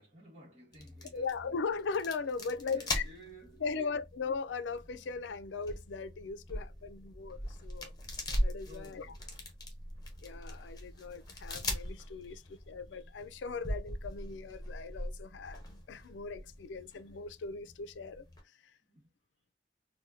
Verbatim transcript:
What do you think we just Yeah, no, no, no, no. But like, there was no unofficial hangouts that used to happen more. So that is why, oh yeah, I did not have many stories to share. But I'm sure that in coming years, I'll also have more experience and more stories to share.